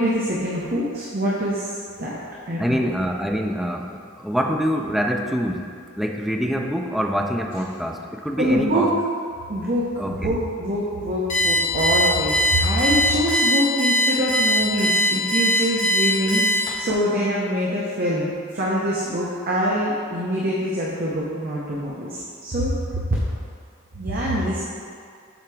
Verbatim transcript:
What is the second hooks? What is that? I I don't mean, uh, I mean, uh, what would you rather choose? Like reading a book or watching a podcast? It could be any podcast. Book, book, Okay. book, book, book, book, always. I choose book instead of movies. If you just give me, so they have made a film from this book, I immediately jump to book, not to movies. So, yeah, this